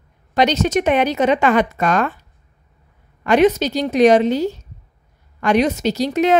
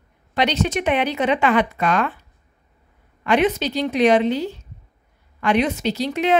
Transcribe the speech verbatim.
परीक्षेची तयारी करत आहात का? R you speaking clearly? R you speaking clear